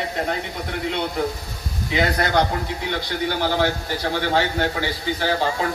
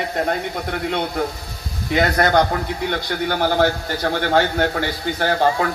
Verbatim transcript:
त्यांनाही मी पत्र दिलं होतं, पी आय साहेब आपण किती लक्ष दिलं मला माहित त्याच्यामध्ये माहित नाही, पण एस पी साहेब आपण